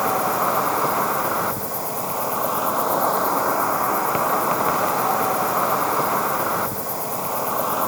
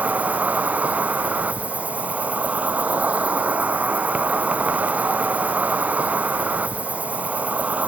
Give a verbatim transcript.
(no speech)